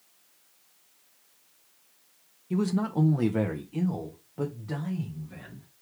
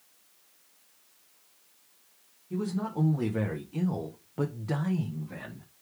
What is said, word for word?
He was not only very ill, but dying then.